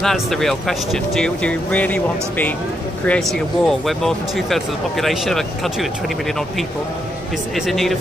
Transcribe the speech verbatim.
That's the real question. Do you, do you really want to be creating a war where more than two-thirds of the population of a country with twenty million odd people is, is in need of